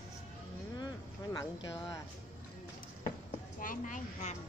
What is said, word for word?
Ừ, thấy mận chưa? Trái máy hành.